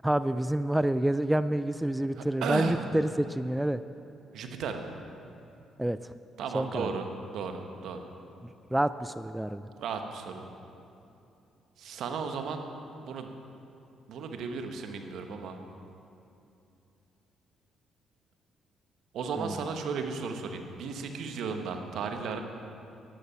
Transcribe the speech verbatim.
Abi bizim var ya gezegen bilgisi bizi bitirir. Ben Jüpiter'i seçeyim yine de. Jüpiter. Evet. Tamam doğru. Doğru. Doğru. Rahat bir soru galiba. Rahat bir soru. Sana o zaman bunu bunu bilebilir misin bilmiyorum ama. O zaman hmm. sana şöyle bir soru sorayım. bin sekiz yüz yılında tarihler